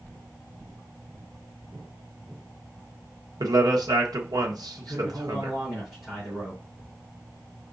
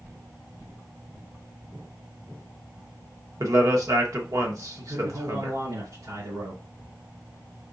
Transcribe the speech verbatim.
But let us act at once. You couldn't hold on long enough to tie the rope.